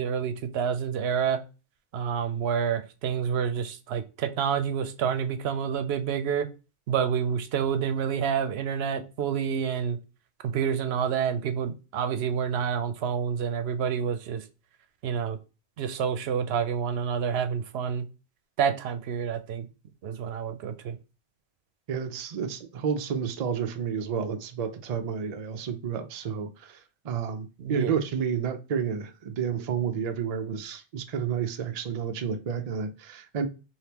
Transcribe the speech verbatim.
the early two thousands era, um, where things were just like technology was starting to become a little bit bigger, but we were still didn't really have internet fully and computers and all that, and people obviously were not on phones, and everybody was just, you know, just social, talking to one another, having fun. That time period, I think, is when I would go to. Yeah, it's it's holds some nostalgia for me as well. That's about the time I, I also grew up. So um yeah, yeah, you know what you mean. Not carrying a, a damn phone with you everywhere was was kind of nice actually, now that you look back on it. And